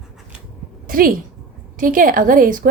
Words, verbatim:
Three, ठीक है। अगर ए स्क्वायर